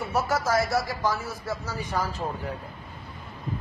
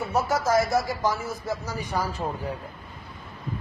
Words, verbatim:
वक्त आएगा कि पानी उस पर अपना निशान छोड़ जाएगा।